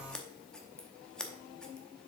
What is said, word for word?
(no speech)